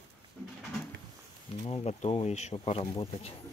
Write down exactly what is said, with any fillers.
Но готовы еще поработать.